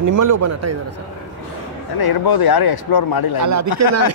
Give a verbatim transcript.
ನಿಮ್ಮಲ್ಲೂ ಒಬ್ಬ ನಟ ಇದ್ದಾರೆ ಸರ್ ಏನೋ ಇರ್ಬೋದು, ಯಾರು ಎಕ್ಸ್ಪ್ಲೋರ್ ಮಾಡಿಲ್ಲ ಅಲ್ಲ, ಅದಕ್ಕೆ